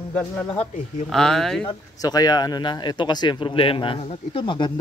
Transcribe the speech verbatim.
Tanggal na lahat eh. Yung ay, original. So kaya ano na, ito kasi yung problema. Uh, ito maganda.